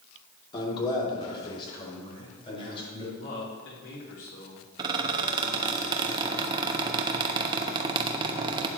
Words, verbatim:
I'm glad that I faced Conway and asked him to love and made her so.